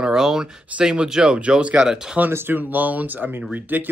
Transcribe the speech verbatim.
our own. Same with Joe. Joe's got a ton of student loans. I mean, ridiculous.